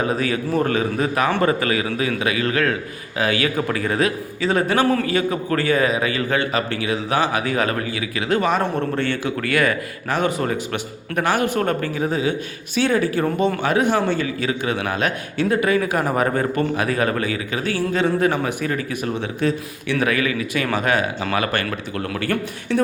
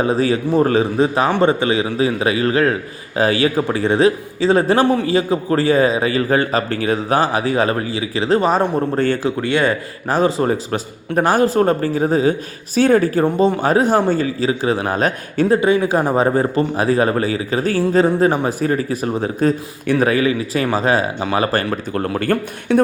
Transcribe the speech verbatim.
அல்லது எக்மூரிலிருந்து தாம்பரத்தில் இருந்து இந்த ரயில்கள் இயக்கப்படுகிறது. இதில் தினமும் இயக்கக்கூடிய ரயில்கள் அப்படிங்கிறது தான் அதிக அளவில் இருக்கிறது. வாரம் ஒரு முறை இயக்கக்கூடிய நாகர்சோல் எக்ஸ்பிரஸ், இந்த நாகர்சோல் அப்படிங்கிறது சீரடிக்கு ரொம்பவும் அருகாமையில் இருக்கிறதுனால இந்த ட்ரெயினுக்கான வரவேற்பும் அதிக அளவில் இருக்கிறது. இங்கிருந்து நம்ம சீரடிக்கு செல்வதற்கு இந்த ரயிலை நிச்சயமாக நம்மால் பயன்படுத்தி கொள்ள முடியும். இந்த